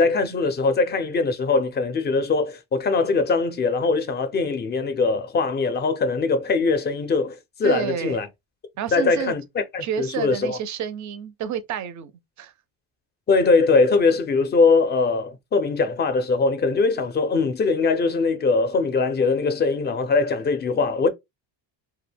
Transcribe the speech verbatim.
在看书的时候，再看一遍的时候，你可能就觉得说，我看到这个章节，然后我就想到电影里面那个画面，然后可能那个配乐声音就自然的进来，然后甚至角色的那些声音都会带入。对对对，特别是比如说呃，赫敏讲话的时候，你可能就会想说，嗯，这个应该就是那个赫敏格兰杰的那个声音，然后他在讲这句话，我